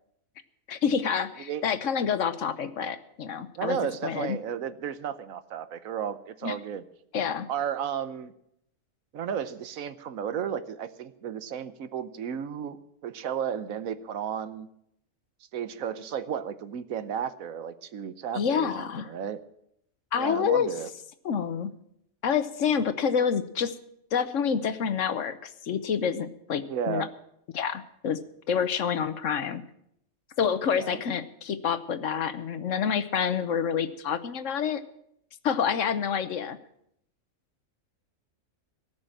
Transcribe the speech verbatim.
Yeah, it, that kind of goes off topic, but you know, I was it's definitely uh, there's nothing off topic. We're all it's all good. Yeah. Our um, I don't know. Is it the same promoter? Like I think they're the same people do Coachella and then they put on Stagecoach. It's like what, like the weekend after, like two weeks after, yeah, right? I yeah, would I assume. I would assume because it was just definitely different networks. YouTube isn't like yeah, no, yeah. It was they were showing on Prime. So of course I couldn't keep up with that, and none of my friends were really talking about it, so I had no idea.